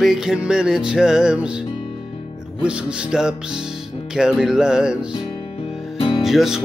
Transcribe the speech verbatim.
Making many times at whistle stops and county lines, just